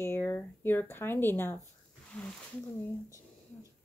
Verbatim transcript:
You're kind enough. I can't believe it.